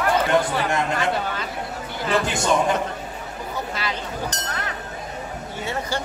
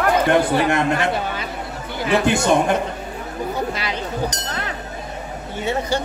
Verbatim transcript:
เดินสวยงามนะครับยกที่สองครับ